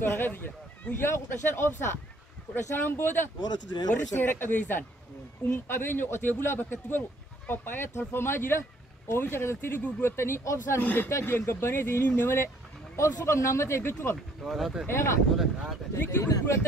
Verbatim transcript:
Guyyaa kudha shan obsaa kudha shanan booda warri seera qabeessaan qabeenya qotee bulaa bakka itti baru qophaa'ee tolfamaa jira. Oomisha kallattii gurguratanii obsaan hundachaa jiran gabbanee deeniif ne malee obsu qabnaa matee eeggachuu qabna. Eegaa.